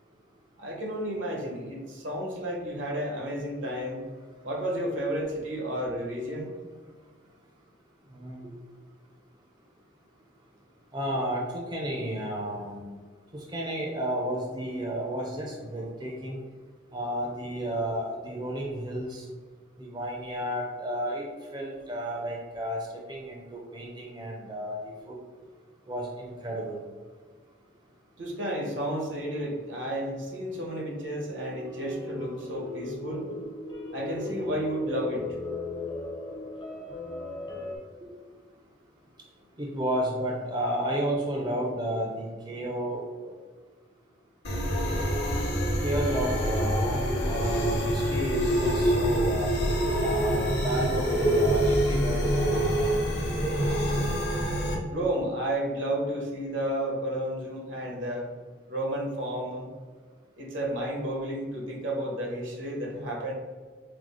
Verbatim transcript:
I can only imagine. It sounds like you had an amazing time. What was your favorite city or region? Uh, Tuscany, um, Tuscany uh, was the uh, was just breathtaking. Uh, the uh, the rolling hills, the vineyard. Uh, it felt uh, like uh, stepping into painting, and uh, the food was incredible. Tuscany sounds idyllic. I've seen so many pictures and it just looks so peaceful. I can see why you would love it. It was, but uh, I also loved uh, the chaos, chaos of uh, uh, the history is just so uh, uh, palpable uh, everywhere you look. Rome, I'd love to see the Colosseum and the Roman Forum. It's a mind boggling to think about the history that happened.